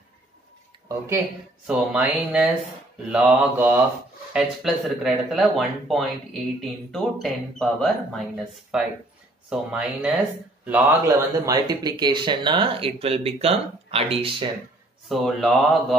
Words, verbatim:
Okay, so minus log of h plus இருக்கிற இடத்துல one point eight into ten power minus five. So minus logல வந்து multiplication na it will become addition. So log